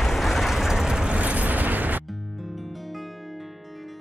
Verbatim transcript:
(no speech)